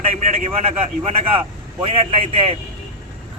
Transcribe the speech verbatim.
ఇమ్మీడియట్గా ఇవ్వనక ఇవ్వనక పోయినట్లయితే